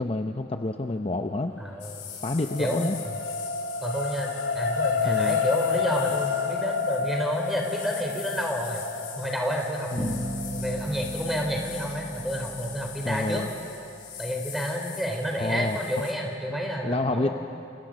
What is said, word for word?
mày mình không tập được không mày bỏ uổng lắm. À, phá điệp kiểu nhé. Còn tôi nha, à tôi hồi nãy kiểu lý do mà tôi biết đến từ piano, ý là biết đến thì biết đến lâu rồi. Hồi đầu ấy là tôi học về âm nhạc, tôi cũng mê âm nhạc với ông ấy, tôi học tôi học guitar ừ. trước. Tại vì guitar nó cái đàn nó rẻ, có triệu mấy à, triệu mấy là. Lâu học biết.